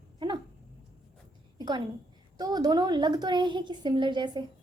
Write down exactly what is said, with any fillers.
है ना, इकोनॉमी। तो दोनों लग तो रहे हैं कि सिमिलर जैसे,